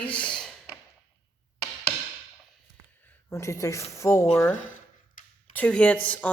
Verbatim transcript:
One, two, three, four. Two hits on